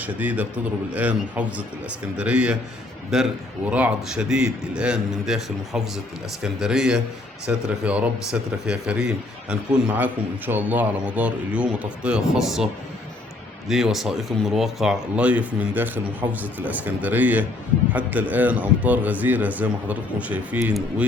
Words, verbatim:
شديدة بتضرب الآن محافظة الإسكندرية، برق ورعد شديد الآن من داخل محافظة الإسكندرية. سترك يا رب، سترك يا كريم. هنكون معاكم إن شاء الله على مدار اليوم وتغطية خاصة لوثائقي من الواقع لايف من داخل محافظة الإسكندرية. حتى الآن أمطار غزيرة زي ما حضراتكم شايفين.